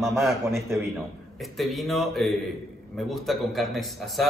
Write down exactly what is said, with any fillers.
Mamá con este vino. Este vino eh, me gusta con carnes asadas.